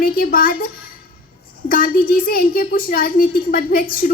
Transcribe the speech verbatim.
के बाद गांधी जी से इनके कुछ राजनीतिक मतभेद शुरू